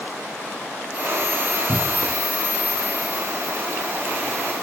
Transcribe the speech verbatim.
(no speech)